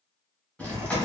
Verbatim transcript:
(no speech)